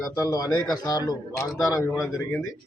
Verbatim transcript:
గతంలో అనేక సార్లు వాగ్దానం ఇవ్వడం జరిగింది.